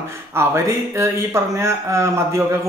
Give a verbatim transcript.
അവര് ഈ പറഞ്ഞ മദ്യമൊക്കെ